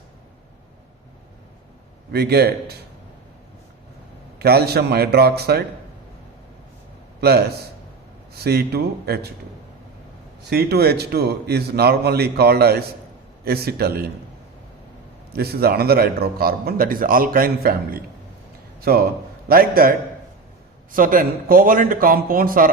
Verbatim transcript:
we get calcium hydroxide plus C two H two. C two H two is normally called as acetylene. This is another hydrocarbon, that is alkyne family. So like that, certain covalent compounds are